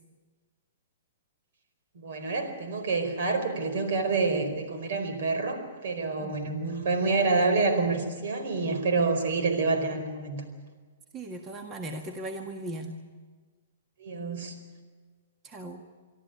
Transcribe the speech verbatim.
Bueno, ahora te tengo que dejar porque le tengo que dar de, de comer a mi perro, pero bueno, fue muy agradable la conversación y espero seguir el debate en algún momento. Sí, de todas maneras, que te vaya muy bien. Adiós. Chao.